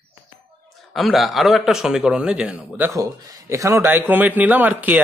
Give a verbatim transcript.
আমরা আরো একটা সমীকরণ নিয়ে জেনে নেব। দেখো এখানেও ডাইক্রোমেট নিলাম আর কে